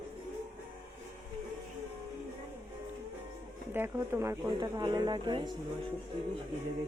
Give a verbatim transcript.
দেখো তোমার কোনটা ভালো লাগে।